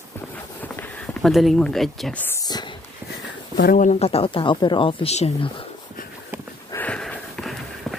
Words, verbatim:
Madaling mag-adjust. Parang walang katao-tao pero office yun, no?